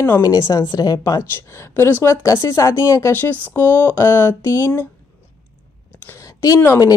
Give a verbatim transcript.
Nominations रहे पाँच। फिर उसके बाद कशिश आती हैं, कशिश को तीन तीन नॉमिनेशन